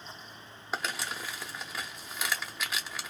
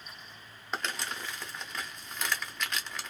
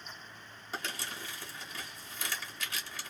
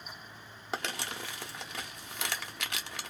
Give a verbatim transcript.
(no speech)